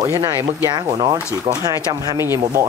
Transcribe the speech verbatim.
Như thế này mức giá của nó chỉ có hai trăm hai mươi nghìn một bộ.